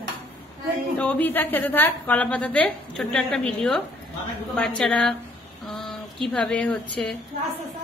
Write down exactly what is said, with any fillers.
তো অভিতা খেতে থাক কলা পাতাতে ছোট্ট একটা ভিডিও বাচ্চারা কিভাবে হচ্ছে